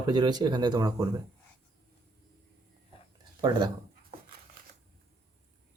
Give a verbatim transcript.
পেজে রয়েছে, এখান থেকে তোমরা করবে। পরেরটা দেখো,